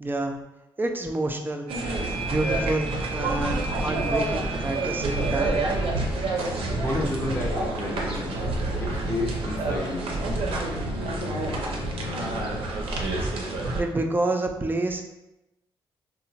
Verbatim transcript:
Yeah, it's emotional, beautiful, and heartbreaking at the same time. It because a place